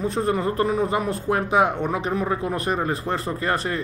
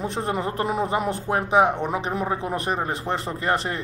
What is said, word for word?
Muchos de nosotros no nos damos cuenta o no queremos reconocer el esfuerzo que hace